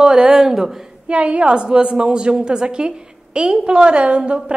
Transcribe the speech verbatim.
Orando. E aí, ó, as duas mãos juntas aqui, implorando para